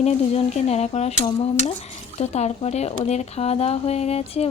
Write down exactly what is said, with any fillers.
দুজনকে ন্যাড়া করা সম্ভব না। তো তারপরে ওদের খাওয়া দাওয়া হয়ে গেছে।